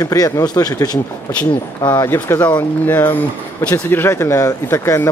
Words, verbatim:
Очень приятно услышать, очень, очень, я бы сказал, очень содержательная и такая